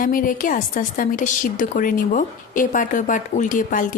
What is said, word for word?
আমি রেখে আস্তে আস্তে আমি এটা সিদ্ধ করে নিব। এ পাট ও পাট উল্টিয়ে পাল্টিয়ে